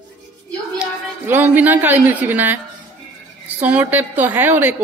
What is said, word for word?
लौंग बिना, काली मिर्ची बिना है, सौंठ तो है और एक